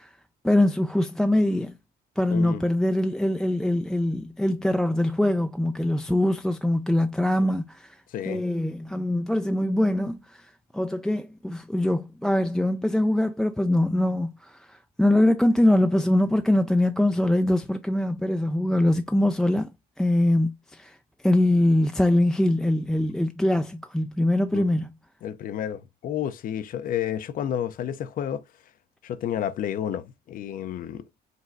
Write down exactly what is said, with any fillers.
pero en su justa medida, para no Ujú. perder el, el, el, el, el- el terror del juego, como que los sustos, como que la trama. Sí. Eh, a mí me parece muy bueno. Otro que, uf, yo, a ver, yo empecé a jugar, pero pues no, no, no logré continuarlo. Pues uno porque no tenía consola y dos porque me da pereza jugarlo así como sola. eh, el Silent Hill, el, el, el clásico, el primero, Mm. primero. El primero. Uh, sí, yo, eh, yo cuando salió ese juego, yo tenía la Play uno y, mm,